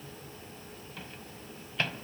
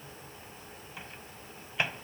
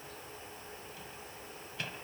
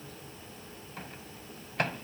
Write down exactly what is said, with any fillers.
(no speech)